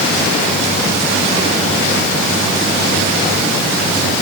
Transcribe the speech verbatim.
(no speech)